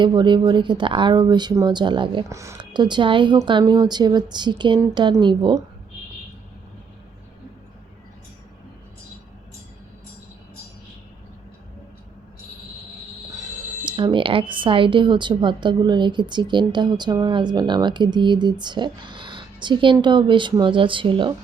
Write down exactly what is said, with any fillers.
ভরে ভরে খেতে আরও বেশি মজা লাগে। তো যাই হোক, আমি হচ্ছে এবার চিকেনটা নিব। আমি এক সাইডে হচ্ছে ভর্তাগুলো রেখে চিকেনটা হচ্ছে আমার হাজব্যান্ড আমাকে দিয়ে দিচ্ছে। চিকেনটাও বেশ মজা ছিল।